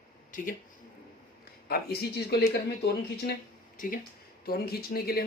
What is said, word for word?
ठीक है। अब इसी चीज को लेकर हमें त्वरण खींचना है, ठीक है। त्वरण खींचने के लिए